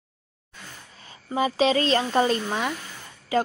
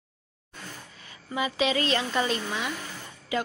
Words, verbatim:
Materi yang kelima,